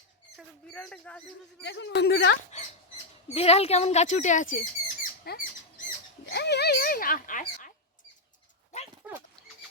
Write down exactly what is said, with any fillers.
দেখুন বন্ধুরা, বিড়াল কেমন গাছে উঠে আছে। হ্যাঁ,